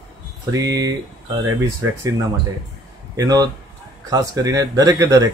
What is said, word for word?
free rabies વેક્સિનના માટે એનો ખાસ કરીને દરેકે દરેક